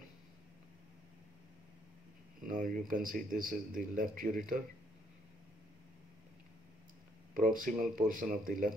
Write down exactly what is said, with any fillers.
Now you can see this is the left ureter, proximal portion of the left